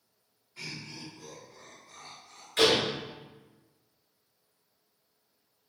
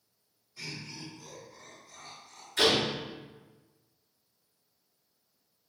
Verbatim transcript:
(no speech)